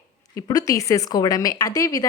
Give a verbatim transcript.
ఇప్పుడు తీసేసుకోవడమే. అదే విధంగా